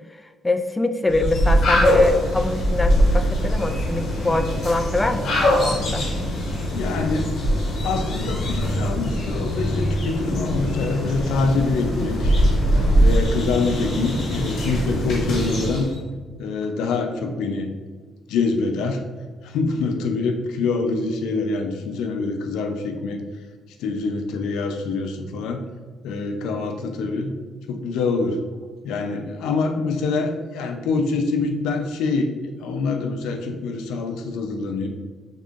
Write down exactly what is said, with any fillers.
Eee, simit severim. Mesela sen böyle hamur işinden çok bahsetmedin ama simit, poğaça falan sever misin kahvaltıda? Yani aslında olsa işte tüketim olmasa taze bir ekmek, e, kızarmış ekmek, simit ve poğaçalarından e, daha çok beni cezbeder. Bunlar tabii hep kilo alıcı şeyler. Yani düşünsene böyle kızarmış ekmek, işte üzerine tereyağı sürüyorsun falan. E, kahvaltı tabii çok güzel olur. Yani ama mesela yani poğaça, simit ben şey onlar da mesela çok böyle sağlıksız hazırlanıyor.